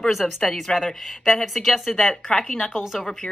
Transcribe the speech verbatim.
numbers of studies rather that have suggested that cracking knuckles over periods